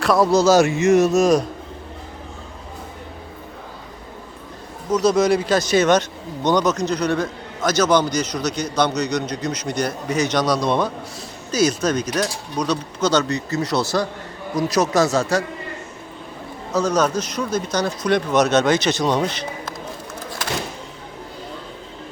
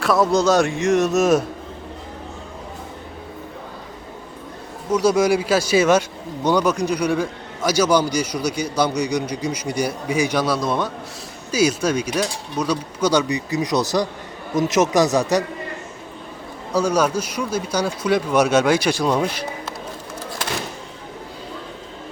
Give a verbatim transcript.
Kablolar yığılı. Burada böyle birkaç şey var. Buna bakınca şöyle bir acaba mı diye, şuradaki damgayı görünce gümüş mü diye bir heyecanlandım ama değil tabii ki de. Burada bu kadar büyük gümüş olsa bunu çoktan zaten alırlardı. Şurada bir tane flappy var galiba, hiç açılmamış.